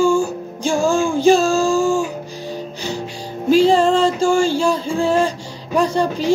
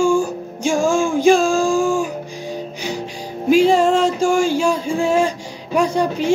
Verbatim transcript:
Yo, yo, mira la toalla de vas a pillar.